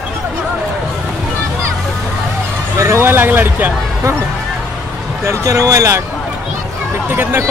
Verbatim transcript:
रोवा लाग लड़किया लड़किया रोवा लाग मिट्टी कितना